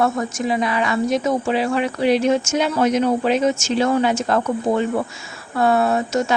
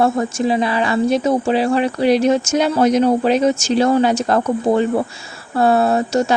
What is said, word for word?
হচ্ছিল না। আর আমি যেহেতু উপরের ঘরে রেডি হচ্ছিলাম ওই জন্য উপরে কেউ ছিলও না যে কাউকে বলবো। তো